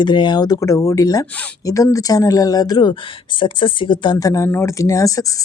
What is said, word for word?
ಇದ್ರೆ ಯಾವುದು ಕೂಡ ಓಡಿಲ್ಲ. ಇದೊಂದು ಚಾನಲ್ ಅಲ್ಲಾದರೂ ಸಕ್ಸಸ್ ಸಿಗುತ್ತಾ ಅಂತ ನಾನು ನೋಡ್ತೀನಿ. ಆ ಸಕ್ಸಸ್